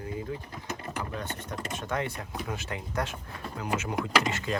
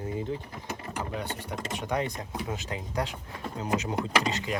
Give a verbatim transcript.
йдуть, але ось так от шатається. Кронштейн теж. Ми можемо хоч трішки як